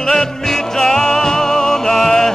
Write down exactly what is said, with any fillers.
let me down. I